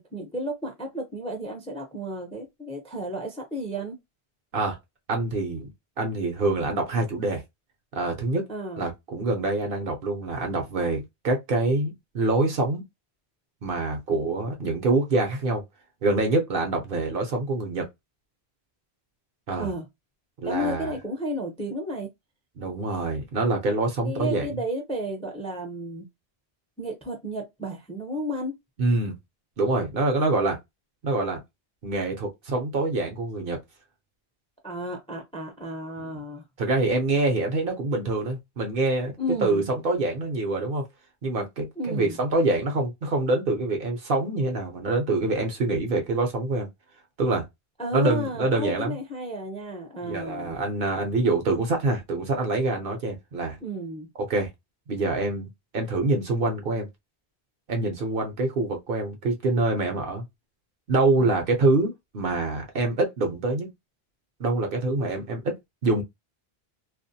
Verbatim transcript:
những cái lúc mà áp lực như vậy thì anh sẽ đọc ờ, cái cái thể loại sách gì anh? À, anh thì anh thì thường là anh đọc hai chủ đề. À, thứ nhất À, là cũng gần đây anh đang đọc luôn, là anh đọc về các cái lối sống mà của những cái quốc gia khác nhau. Gần đây nhất là anh đọc về lối sống của người Nhật. À, ờ, em thấy cái này là cũng hay nổi tiếng lắm này. đúng rồi, nó là cái lối sống tối Cái cái giản. đấy về gọi là ừm, nghệ thuật Nhật Bản đúng không anh? Ừ, đúng rồi, nó là nó gọi là nó gọi là nghệ thuật sống tối giản của người Nhật. À à à à. Thực ra thì em nghe thì em thấy nó cũng bình thường thôi, mình nghe cái từ Ừ. sống tối giản nó nhiều rồi đúng không, nhưng mà cái cái việc Ừ. sống tối giản nó không nó không đến từ cái việc em sống như thế nào, mà nó đến từ cái việc em suy nghĩ về cái lối sống của em. Tức là nó đơn nó À, đơn ê giản cái lắm. này hay à nha. À. Bây giờ là anh à, anh ví dụ từ cuốn sách ha, từ cuốn sách anh lấy ra anh nói cho em là Ừ. ok, bây giờ em em thử nhìn xung quanh của em em nhìn xung quanh cái khu vực của em, cái cái nơi mà em ở, đâu là cái thứ mà em ít đụng tới nhất, đâu là cái thứ mà em em ít dùng